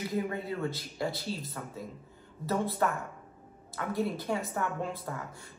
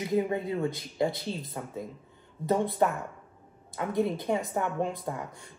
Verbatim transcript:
You're getting ready to achieve something. Don't stop. I'm getting can't stop, won't stop.